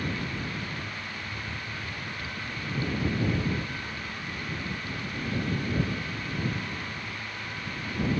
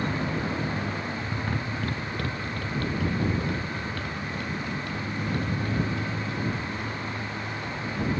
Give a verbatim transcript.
(no speech)